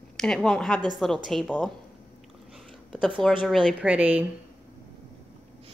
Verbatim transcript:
And it won't have this little table. But the floors are really pretty.